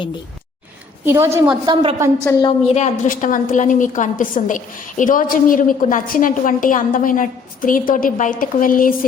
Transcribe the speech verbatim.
ఈరోజు మొత్తం ప్రపంచంలో మీరే అదృష్టవంతులని మీకు అనిపిస్తుంది. ఈరోజు మీరు మీకు నచ్చినటువంటి అందమైన స్త్రీతోటి బయటకు వెళ్ళి